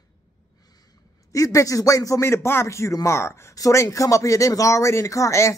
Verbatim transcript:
These bitches waiting for me to barbecue tomorrow. So they can come up here. They was already in the car asking